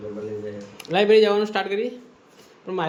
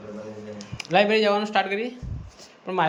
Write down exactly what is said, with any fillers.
Library જવાનું start કરીએ. પણ